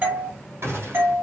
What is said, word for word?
(no speech)